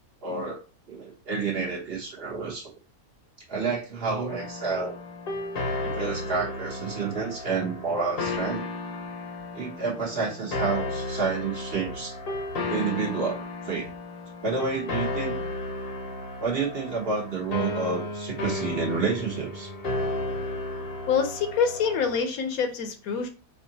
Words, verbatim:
or alienated Israelis. I like how Exile reveals characters' resilience and moral strength. It emphasizes how society shapes the individual faith. By the way, do you think what do you think about the role of secrecy in relationships? Well, secrecy in relationships is cru-